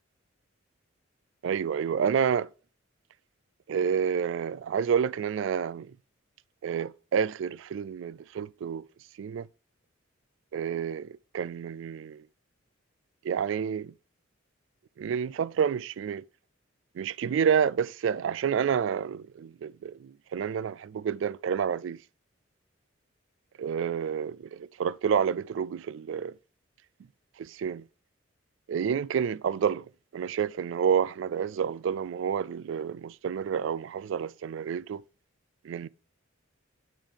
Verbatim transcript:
أيوه، أيوه. أنا آآ عايز أقول لك إن أنا آآ آخر فيلم دخلته في السينما آآ كان من يعني من فترة مش م مش كبيرة، بس عشان أنا ال ال الفنان ده أنا باحبه جدًا كريم عبد العزيز. آآ اتفرجت له على بيت الروبي في ال في السينما. يمكن أفضلهم. أنا شايف إن هو أحمد عز أفضلهم، وهو المستمر أو محافظ على استمراريته من